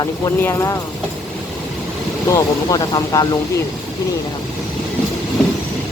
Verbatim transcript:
อันนี้คนเนียงนะตัวผมก็จะทำการลงที่ที่นี่นะครับ